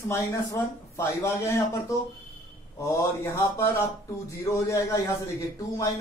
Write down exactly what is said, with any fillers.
Minus one five आ गया यहाँ पर तो, और यहाँ पर अब टू जीरो हो जाएगा। यहां से देखिए टू माइनस